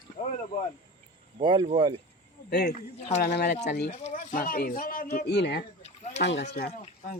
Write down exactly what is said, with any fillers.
বল বল এই খাওয়া না মেরে চালি মা এই ই না পাঙ্গাস না